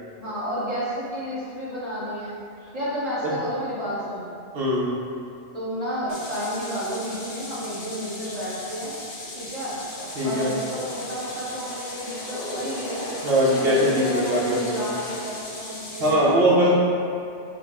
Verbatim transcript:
हाँ, और गेस्ट की लिस्ट भी बनानी है। यार तुम ऐसा करो, मेरी बात सुनो। हम्म। तुम ना टाइम निकालो बीच में, हम एक दिन मिलकर बैठते हैं, ठीक है? ठीक और है। ऐसे तो छोटा मोटा तो हमें कोई दिक्कत हो ही नहीं है, हाँ, ठीक है, ठीक है, कोई ठीक है, बात नहीं है। हाँ, वो अपन